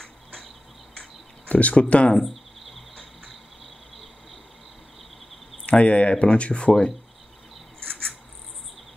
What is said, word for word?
Tô escutando. Ai, ai, ai, pra onde foi?